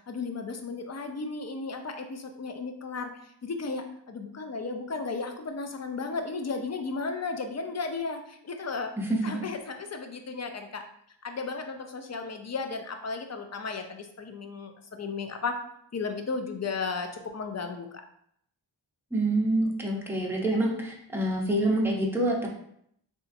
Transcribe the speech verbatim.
aduh lima belas menit lagi nih ini apa episodenya ini kelar. Jadi kayak aduh buka nggak ya, buka nggak ya, aku penasaran banget ini jadinya gimana, jadian nggak dia gitu loh. Sampai sampai sebegitunya kan Kak. Ada banget untuk sosial media dan apalagi terutama ya tadi streaming streaming apa film itu juga cukup mengganggu Kak. Mmm, oke oke. Berarti memang, eee, film kayak gitu atau